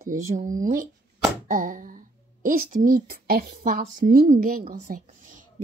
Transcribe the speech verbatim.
Uh, este mito é falso, ninguém consegue.